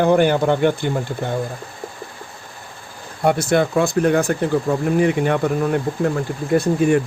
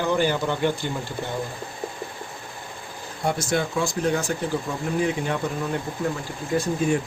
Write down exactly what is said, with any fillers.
हो रहा है, यहाँ पर आपका थ्री मल्टीप्लाई हो रहा है। आप इससे क्रॉस भी लगा सकते हैं, कोई प्रॉब्लम नहीं है, लेकिन यहाँ पर उन्होंने बुक में मल्टीप्लिकेशन के लिए